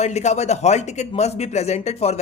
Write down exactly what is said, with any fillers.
लिखा हुआ है the hall ticket must be presented for